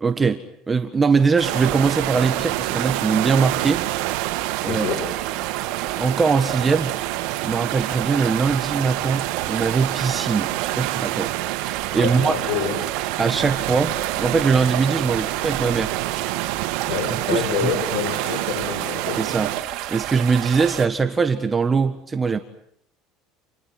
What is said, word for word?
Ok. Euh, non, mais déjà, je vais commencer par les pires parce que là, tu m'as bien marqué. Euh, Encore en sixième, je me rappelle très bien, le lundi matin, on avait piscine. Je sais pas si tu te rappelles. Et moi, à chaque fois, en fait, le lundi midi, je mangeais tout avec ma mère. Du coup, ce que- c'est ça. Et ce que je me disais, c'est à chaque fois, j'étais dans l'eau. Tu sais, moi, j'aime